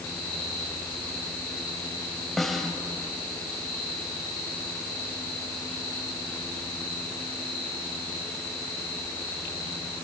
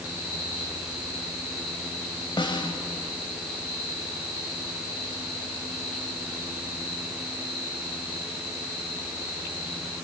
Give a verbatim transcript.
(no speech)